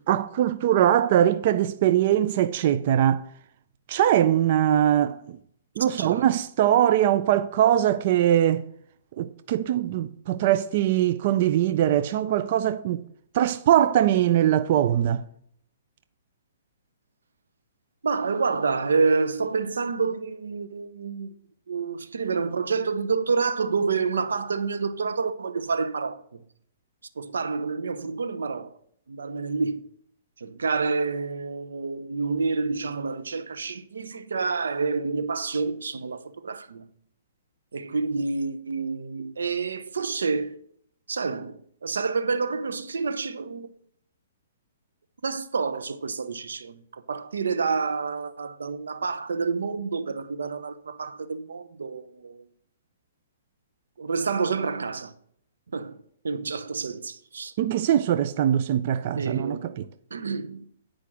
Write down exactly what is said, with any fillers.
acculturata, ricca di esperienza, eccetera. C'è una, non so, una storia, un qualcosa che, che tu potresti condividere? C'è un qualcosa, trasportami nella tua onda. Ma eh, guarda, eh, sto pensando di mm, scrivere un progetto di dottorato dove una parte del mio dottorato lo voglio fare in Marocco, spostarmi con il mio furgone in Marocco, andarmene lì, cercare di unire, diciamo, la ricerca scientifica e le mie passioni, che sono la fotografia. E quindi, e forse, sai, sarebbe bello proprio scriverci una storia su questa decisione, ecco, partire da, da una parte del mondo per arrivare a un'altra parte del mondo, restando sempre a casa, in un certo senso. In che senso restando sempre a casa? Non ho E, capito.